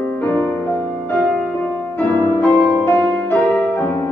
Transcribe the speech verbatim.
(no speech)